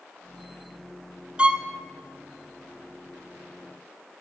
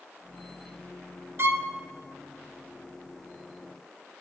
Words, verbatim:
(no speech)